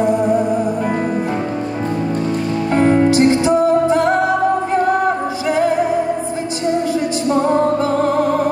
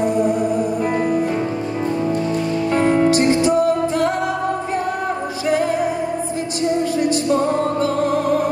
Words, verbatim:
Czy kto dał wiarę, że zwyciężyć mogą?